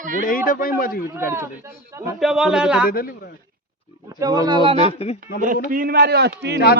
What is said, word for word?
गुड़े एटा पई मजी गाड़ी चले उठे वाला ला उठे वाला ला ना स्पिन मारियो स्पिन